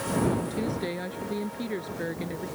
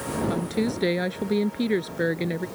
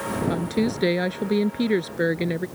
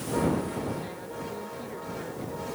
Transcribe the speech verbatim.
On Tuesday, I shall be in Petersburg and every